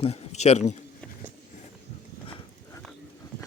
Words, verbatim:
в червні.